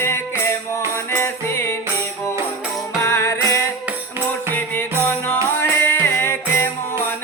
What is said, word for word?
কেমনে চিনিব তোমারে মুর্শিদি গণ